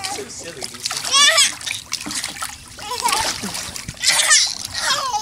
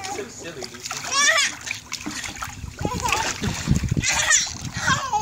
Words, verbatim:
So silly, these things.